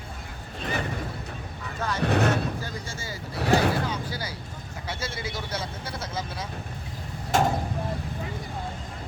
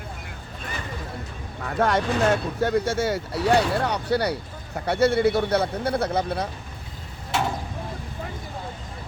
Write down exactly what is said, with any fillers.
माझं ऐकून नाही पुढच्या पेक्षा ते या आहे ना ऑप्शन आहे सकाळच्याच रेडी करून द्यायला लागतं ना सगळं आपल्याला